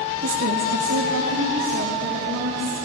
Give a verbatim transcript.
This is